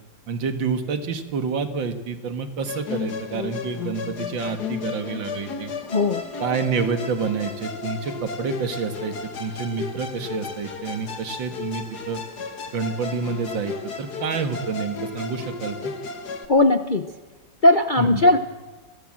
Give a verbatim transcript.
म्हणजे दिवसाची सुरुवात व्हायची, तर मग कसं करायचं? कारण की गणपतीची आरती करावी लागायची. हो. काय नैवेद्य बनायचे? तुमचे कपडे कसे असायचे? तुमचे मित्र कसे असायचे? आणि कसे तुम्ही तिथं गणपतीमध्ये जायचं? तर काय होतं नेमकं सांगू शकाल का? हो, नक्कीच. तर हं, हं. आमच्या